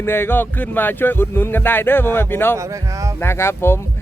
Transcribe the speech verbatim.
เหนื่อยก็ขึ้นมาช่วยอุดหนุนกันได้เด้อพ่อแม่พี่น้องนะครับผม